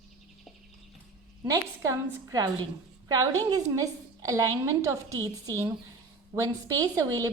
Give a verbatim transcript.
Next comes crowding. Crowding is misalignment of teeth seen when space available